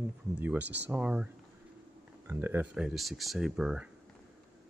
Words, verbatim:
from the U S S R and the F eighty-six Sabre